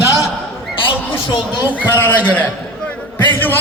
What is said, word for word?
almış olduğu karara göre. Pehlivan